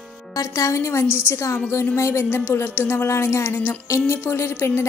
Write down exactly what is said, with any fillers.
ഭർത്താവിനെ വഞ്ചിച്ച് കാമുകനുമായി ബന്ധം പുലർത്തുന്നവളാണ് ഞാനെന്നും എന്നെപ്പോലൊരു പെണ്ണ്